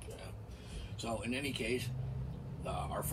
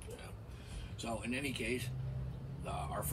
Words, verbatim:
So in any case, uh, our